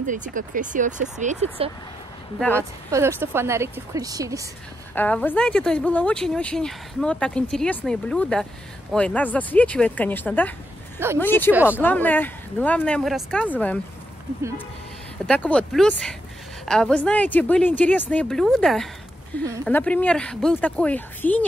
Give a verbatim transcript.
Смотрите, как красиво все светится. Да. Вот, потому что фонарики включились. А, вы знаете, то есть было очень-очень, ну, так интересные блюда. Ой, нас засвечивает, конечно, да? Ну, ну ничего, главное, главное мы рассказываем. Угу. Так вот, плюс, вы знаете, были интересные блюда. Угу. Например, был такой фини.